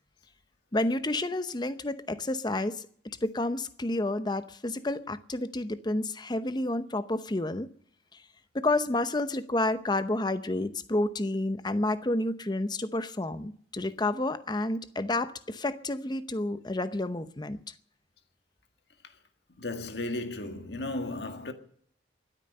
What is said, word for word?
When nutrition is linked with exercise, it becomes clear that physical activity depends heavily on proper fuel because muscles require carbohydrates, protein, and micronutrients to perform, to recover, and adapt effectively to regular movement. That's really true. You know, after